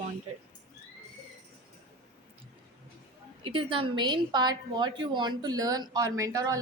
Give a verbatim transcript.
wanted. It is the main part what you want to learn or mentor or